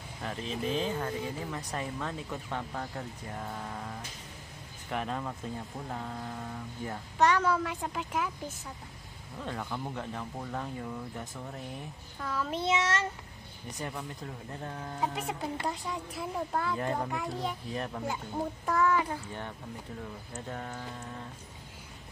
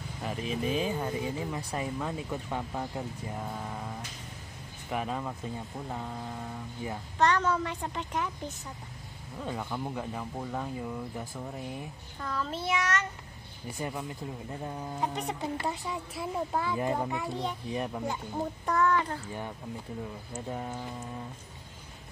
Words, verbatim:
Hari ini, hari ini Mas Saiman ikut Papa kerja. Sekarang waktunya pulang, ya. Pak mau masak pakai habis apa? Oh, lah kamu nggak dang pulang yo, udah sore. Mami yang. Ya saya pamit dulu, dadah. Tapi sebentar saja loh Pak, ya, dua pamit kali dulu. Ya. Iya pamit dulu. Muter. Iya pamit dulu, dadah.